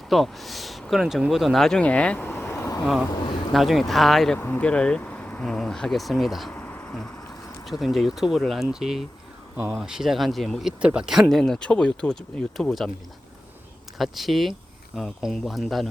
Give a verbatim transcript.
또 그런 정보도 나중에 어, 나중에 다 이렇게 공개를 어, 하겠습니다. 어, 저도 이제 유튜브를 한지 어, 시작한 지 뭐 이틀밖에 안 되는 초보 유튜브, 유튜브자입니다. 같이 어, 공부한다는